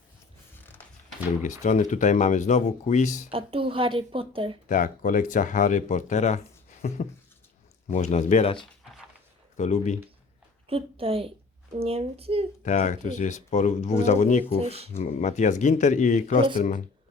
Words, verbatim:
Z drugiej strony tutaj mamy znowu quiz. A tu Harry Potter. Tak, kolekcja Harry Pottera. Można zbierać. Kto lubi. Tutaj Niemcy. Tak, tu jest po dwóch no, zawodników. Coś... Matthias Ginter i Klosterman.